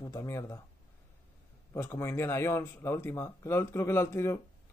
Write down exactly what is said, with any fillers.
Puta mierda. Pues como Indiana Jones, la última. Creo que la anterior...